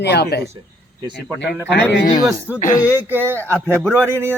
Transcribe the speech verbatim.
આપે. અને બીજી વસ્તુ તો એ કે આ ફેબ્રુઆરીની